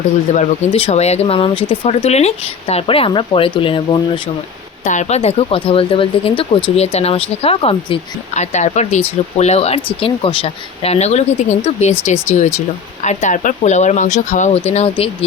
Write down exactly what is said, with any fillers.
Photo তুলতে পারবো। কিন্তু সবাই আগে মামার সাথে ফটো তুলে নিই, তারপরে আমরা পরে তুলে নেব অন্য সময়। তারপর দেখো কথা বলতে বলতে কিন্তু কচুরি আর চানা মশলা খাওয়া কমপ্লিট। আর তারপর দিয়েছিল পোলাও আর চিকেন কষা। রান্নাগুলো খেতে কিন্তু বেশ টেস্টি হয়েছিল। আর তারপর পোলাও আর মাংস খাওয়া হতে না হতে